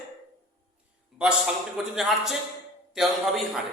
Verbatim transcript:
বা স্বামী গতিতে হাঁটছে তেমনভাবেই হাঁটে।